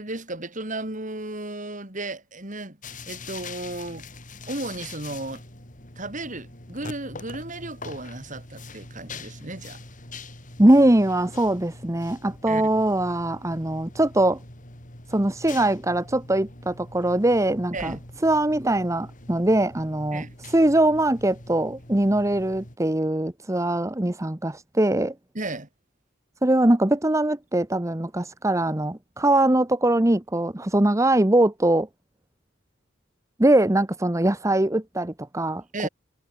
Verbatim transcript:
ですか、ベトナムで、ね、えっと、主にその、食べる、グル、グルメ旅行をなさったっていう感じですね、じゃあ。メインはそうですね。あとえは、あの、ちょっと、その市外からちょっと行ったところで、なんかえ、ツアーみたいなので、あの、え水上マーケットに乗れるっていうツアーに参加して、え、えそれはなんかベトナムって多分昔からあの川のところにこう細長いボートでなんかその野菜売ったりとか、え、